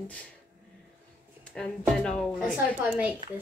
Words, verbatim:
and then I'll like... Let's hope I make this.